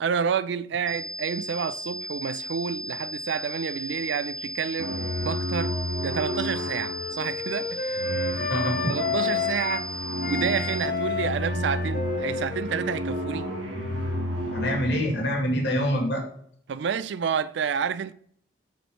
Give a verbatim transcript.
انا راجل قاعد قايم سبعة الصبح ومسحول لحد الساعه تمانية بالليل، يعني بتتكلم في اكتر ده تلتاشر ساعه، صح كده؟ تلتاشر ساعه، وداخل هتقول لي انام ساعتين، اي ساعتين ثلاثه هيكفوني؟ هنعمل ايه هنعمل ايه ده يومك بقى. طب ماشي، ما هو انت عارف انت